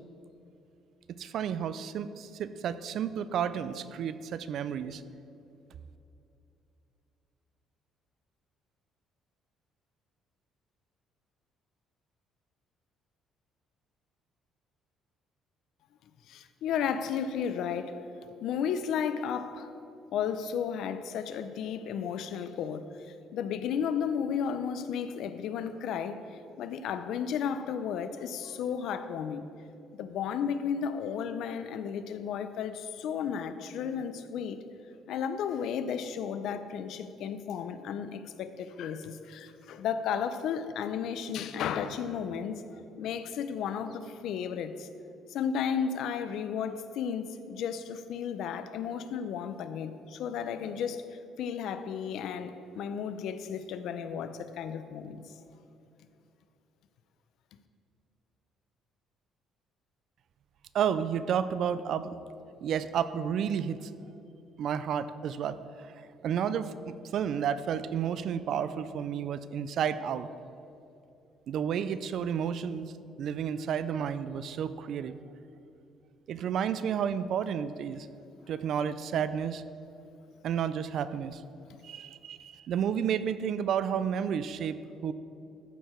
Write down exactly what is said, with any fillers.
It's funny how sim- sim- such simple cartoons create such memories. You're absolutely right. Movies like Up also had such a deep emotional core. The beginning of the movie almost makes everyone cry, but the adventure afterwards is so heartwarming. The bond between the old man and the little boy felt so natural and sweet. I love the way they showed that friendship can form in unexpected places. The colorful animation and touching moments makes it one of the favorites. Sometimes I rewatch scenes just to feel that emotional warmth again, so that I can just feel happy and my mood gets lifted when I watch that kind of moments. Oh, you talked about Up. Yes, Up really hits my heart as well. Another f- film that felt emotionally powerful for me was Inside Out. The way it showed emotions living inside the mind was so creative. It reminds me how important it is to acknowledge sadness and not just happiness. The movie made me think about how memories shape who